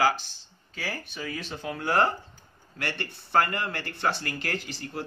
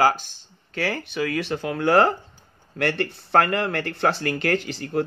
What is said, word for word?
flux. Okay, so use the formula. Magnetic final magnetic flux linkage is equal